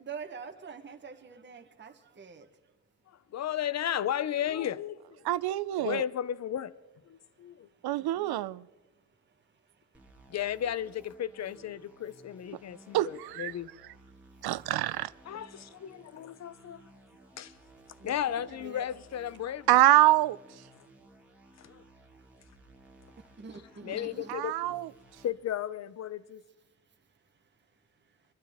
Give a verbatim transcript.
George, I was trying to hint at you, then catch it. Go lay down. Why are you in here? I didn't. Waiting for me for what? Uh-huh. Yeah, maybe I need to take a picture and send it to Chris. Maybe he can't see it. Maybe. I have to show you in the mom's house now. Yeah, that's you have to straight. I'm brave. Ouch. Maybe you can take a picture of it and put it to